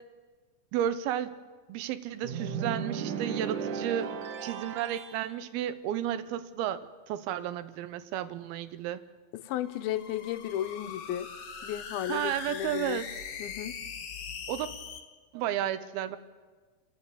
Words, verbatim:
görsel bir şekilde süslenmiş, işte yaratıcı çizimler eklenmiş bir oyun haritası da tasarlanabilir mesela bununla ilgili. Sanki R P G bir oyun gibi bir hale Ha, evet, getirilebilir. evet. Hı hı. O da bayağı etkiler.